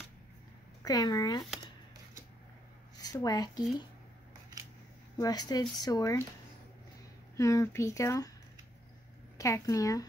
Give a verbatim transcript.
Cramorant, Thwackey, Rusted Sword, Morpeko, Cacnea,